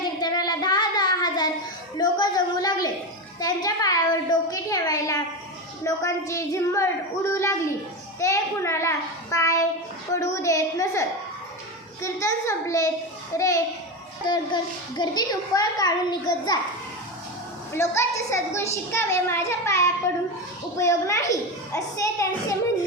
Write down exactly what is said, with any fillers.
कीर्तनाला दहा दहा हजार लोक जमू लागले. त्यांच्या पायावर डोके ठेवायला लोकांची झिम्मड उडू लागली. ते कुणाला पाय पडू देत नसत. कीर्तन संपले रे तर गर्दीतून पळ काढून निघत जात. लोकांचे सद्गुण शिकावे, माझ्या पाया पडून उपयोग नाही असे त्यांचे म्हणणे.